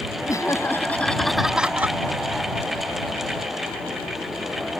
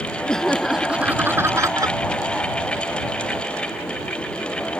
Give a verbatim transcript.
(no speech)